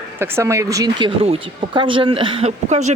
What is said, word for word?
Так само, як в жінки грудь. Поки вже, поки вже